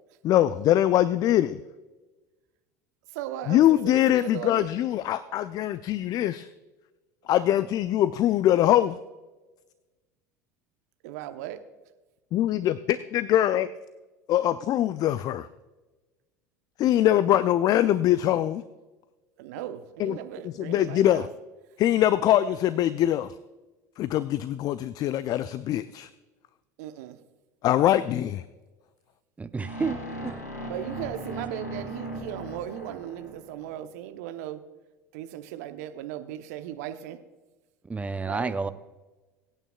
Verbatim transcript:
No, that ain't why you did it. So what? You did it because you, I, I guarantee you this, I guarantee you approved of the hoe. If I what? You either picked the girl or approved of her. He ain't never brought no random bitch home. No. He never said, babe, get up. He ain't never called you and said, babe, get up. Finna come get you, we going to the tail, I got us a bitch. Mm-mm. All right then. But you can't see my baby daddy, he, he on more, he one of them niggas that's on morals. He ain't doing no threesome shit like that with no bitch that he wifing. Man, I ain't gonna